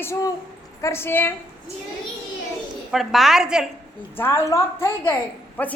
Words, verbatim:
શું કરશે? પણ બાર જે ઝાડ લોક થઈ ગઈ પછી